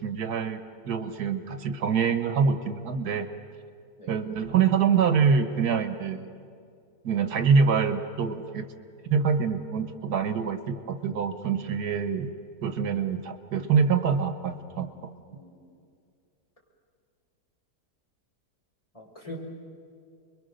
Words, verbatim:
준비하려고 지금 같이 병행을 하고 있기는 한데, 네. 그 손해 사정사를 그냥 이제 그냥 자기 개발 목적으로 되게 취직하기에는 그건 조금 난이도가 있을 것 같아서 전 주위에 요즘에는 자, 그 손해평가사 많이 추천하는 것 같아요. 음. 아, 그리고